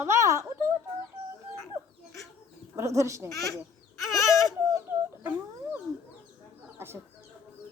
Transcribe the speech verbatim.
বাবা উঠো উঠো বড় ধরিস না আসো